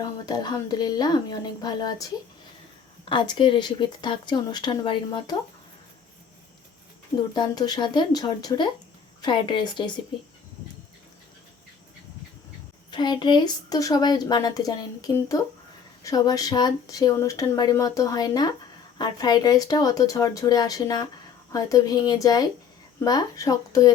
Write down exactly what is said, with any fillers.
রহমত আলহামদুলিল্লাহ আমি অনেক ভালো আছি। আজকের রেসিপিতে থাকছে অনুষ্ঠান বাড়ির মতো দুর্দান্ত স্বাদের ঝরঝরে fried rice recipe. Fried rice তো সবাই বানাতে জানেন, কিন্তু সবার স্বাদ সেই অনুষ্ঠান বাড়ির মতো হয় না, আর ফ্রাইড রাইসটাও অত ঝরঝরে আসে না, হয়তো ভেঙে যায় বা শক্ত হয়ে